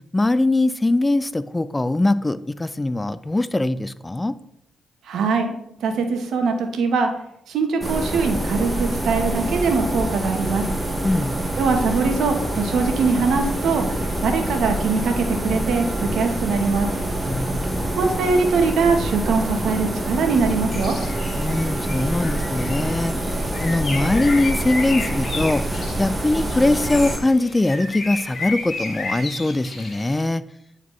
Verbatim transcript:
周りに宣言して効果をうまく活かすにはどうしたらいいですか？はい。挫折しそうな時は、進捗を周囲に軽く伝えるだけでも効果があります。うん。今日はサボりそうと正直に話すと、誰かが気にかけてくれて続けやすくなります。なるほど。こうしたやりとりが習慣を支える力になりますよ。うん、そうなんですね。あの、周りに宣言すると、逆にプレッシャーを感じてやる気が下がることもありそうですよね。